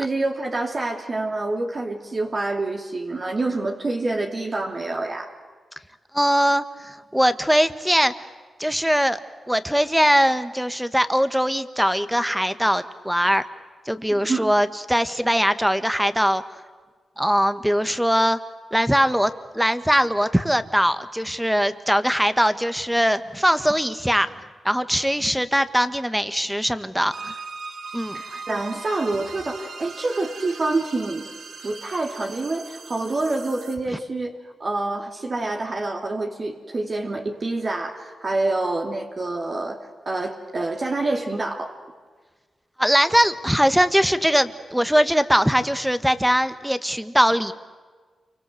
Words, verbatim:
最近又快到夏天了，我又开始计划旅行了。你有什么推荐的地方没有呀？呃，我推荐就是我推荐就是在欧洲一找一个海岛玩儿，就比如说在西班牙找一个海岛，嗯、呃，比如说兰萨罗兰萨罗特岛，就是找个海岛，就是放松一下，然后吃一吃那当地的美食什么的。嗯，兰萨罗特岛，哎，这个地方挺不太常见，因为好多人给我推荐去呃西班牙的海岛的话，都会去推荐什么伊比萨，还有那个呃呃加那利群岛。好，兰萨好像就是这个我说的这个岛，它就是在加那利群岛里。